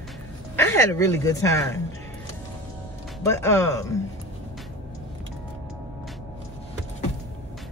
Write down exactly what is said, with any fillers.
I had a really good time. But um